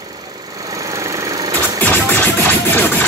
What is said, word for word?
(no speech)